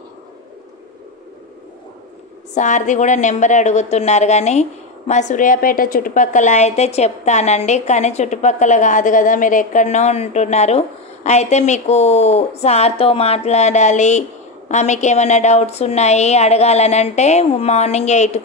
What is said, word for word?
సార్ది కూడా నెంబర్ అడుగుతున్నారు కానీ మా సూర్యాపేట చుట్టుపక్కల అయితే చెప్తానండి, కానీ చుట్టుపక్కల కాదు కదా, మీరు ఎక్కడనో ఉంటున్నారు. అయితే మీకు సార్తో మాట్లాడాలి, మీకు ఏమైనా డౌట్స్ ఉన్నాయి అడగాలనంటే మార్నింగ్ ఎయిట్